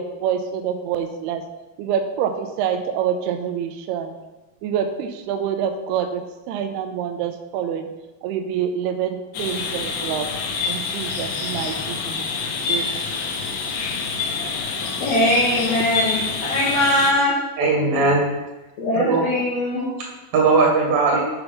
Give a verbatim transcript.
voice to the voiceless. We will prophesy to our generation. We will preach the word of God with signs and wonders following. And we be living things of love. In Jesus' mighty name. Amen. Amen. Amen. Amen. Hello, everybody.